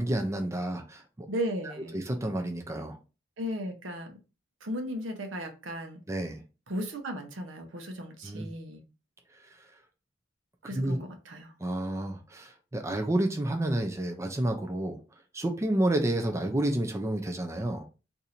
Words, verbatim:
"연기 안 난다." 뭐 이런 네. 적이 있었단 말이니까요. 예. 그러니까 부모님 세대가 약간 네. 보수가 많잖아요, 보수 음. 정치. 그래서 그런 그 것 같아요. 아. 네 알고리즘 하면은 이제 마지막으로 쇼핑몰에 대해서도 알고리즘이 적용이 되잖아요.